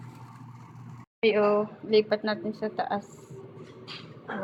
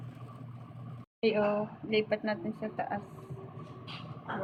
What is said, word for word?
Okay, oh, lipat natin sa taas.